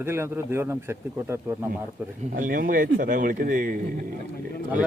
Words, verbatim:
ದೇವ್ರು ನಮ್ಗೆ ಶಕ್ತಿ ಕೊಟ್ಟ ನಮ್ಮ ಮಾಡ್ತಾರೆ ಅಲ್ಲಿ ನಿಮ್ಗೆ ಐತೆ ಸರ್ ಉಳ್ಕಿದಿ